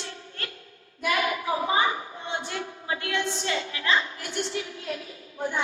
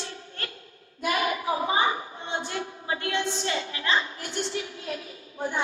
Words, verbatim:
the compound જે materials છે એના રેઝિસ્ટિવિટી એની વધારે